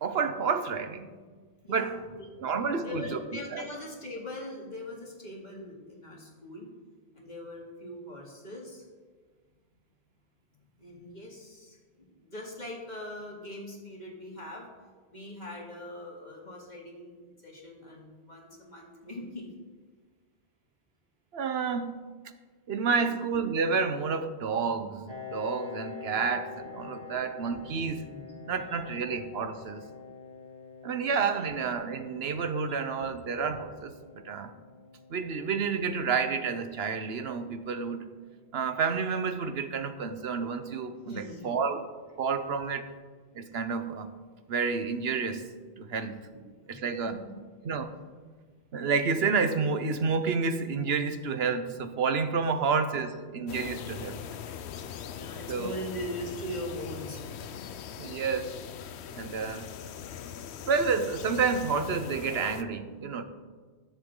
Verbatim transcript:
offered horse riding, Yeah, but normal there schools was don't do there, there that. was a stable there was a stable in our school, and there were few horses. And yes, just like a games period we have, we had a, a horse riding session and once a month maybe. Uh, in my school, there were more of dogs, dogs and cats and all of that, monkeys. Not not really horses. I mean, yeah, I mean, uh, in neighborhood and all, there are horses, but uh, we did, we didn't get to ride it as a child. You know, people would, uh, family members would get kind of concerned once you like fall fall from it. It's kind of uh, very injurious to health. It's like a, you know, like you said, uh, smo- smoking is injurious to health. So falling from a horse is injurious to health. It's more So injurious to your bones. yes, and uh, well, uh, sometimes horses they get angry. You know,